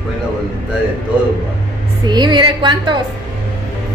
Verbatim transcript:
Buena voluntad de todos, ¿va? Sí, mire cuántos